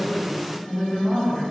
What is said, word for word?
And the thermometer.